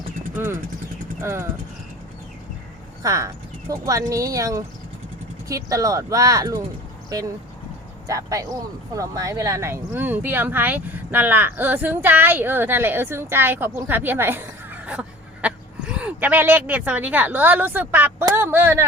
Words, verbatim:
อืมเออค่ะทุกวันนี้ยังคิดตลอดว่าลุงเป็นจะไปอุ้มผลไม้เวลาไหนอืมพี่อำไพนั่นละเออซึ้งใจเออนั่นแหละเออซึ้งใจขอบคุณค่ะพี่อำไพจะแม่เลขเด็ดสวัสดีค่ะเออรู้สึกปลาปลื้มเออ